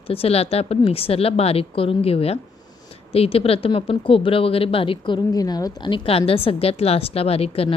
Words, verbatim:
तर चला आता आपण मिक्सरला बारीक करून घेऊया. तर इथे प्रथम आपण खोबरं वगैरे बारीक करून घेणार आहोत आणि कांदा सगळ्यात लास्टला बारीक करणार.